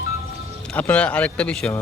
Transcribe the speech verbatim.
আপনারা আরেকটা বিষয়